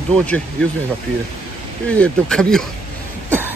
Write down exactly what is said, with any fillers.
Dođe i uzme papire. I vidite u kamion.